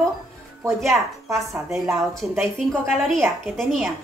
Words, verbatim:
pues ya pasa de las ochenta y cinco calorías que tenía